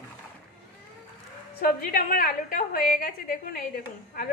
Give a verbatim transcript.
সবজিটা আমার আলুটাও হয়ে গেছে, দেখুন এই দেখুন আলু